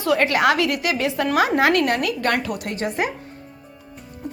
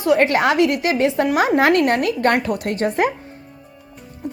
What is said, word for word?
એટલે આવી રીતે બેસનમાં નાની નાની ગાંઠો થઈ જશે।